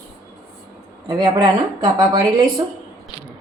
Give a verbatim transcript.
હવે આપણે આના કાપા પાડી લઈશું.